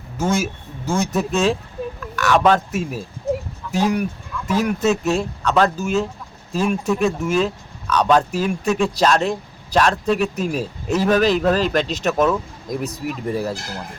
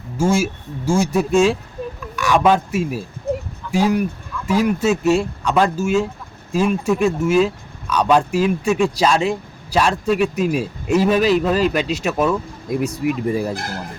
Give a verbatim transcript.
দুই দুই থেকে আবার তিনে, তিন তিন থেকে আবার দুয়ে, তিন থেকে দুয়ে আবার তিন থেকে চারে, চার থেকে তিনে, এইভাবে এইভাবে এই প্র্যাকটিসটা করো, দেখবি স্পিড বেড়ে গেছে তোমাদের।